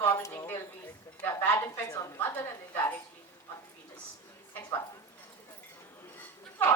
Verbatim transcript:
vomiting, there will be the bad effects on the mother and then directly on the fetus. Next one.